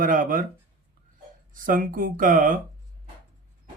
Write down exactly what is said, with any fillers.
बराबर शंकु का